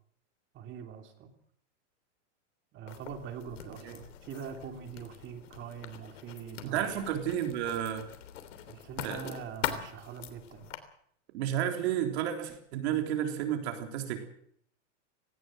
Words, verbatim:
رهيبة أصلا. يعتبر بايوجرافي أصلا، في بقى كوميدي وفي كرايم وفي انت عارف فكرتني ب الفيلم ده برشحه لك جدا. مش عارف ليه طالع في دماغي كده الفيلم بتاع فانتاستيك